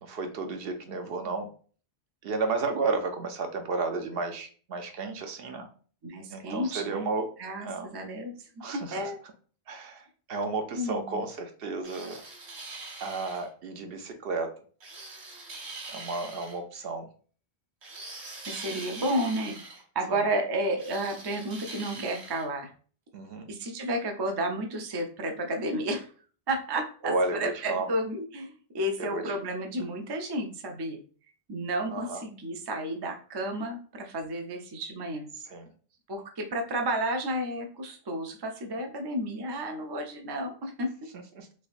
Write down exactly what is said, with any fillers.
Não foi todo dia que nevou não. E ainda mais agora, vai começar a temporada de mais mais quente, assim, né. Mais Então quente, seria né, uma o é. graças a Deus. É. É uma opção com Uhum. certeza, ah, ir de bicicleta. É uma é uma opção. E seria bom, né. Agora, Sim. eh, a pergunta que não quer calar, e Uhum. se tiver que acordar muito cedo para ir para academia? Você Olha, eu vou te prefere falar dormir? Esse eu é o vou te problema de muita gente, sabia. Não Aham. conseguir sair da cama para fazer exercício de manhã. Sim. Porque para trabalhar já é custoso, faço ideia academia, "Ah, não vou hoje não".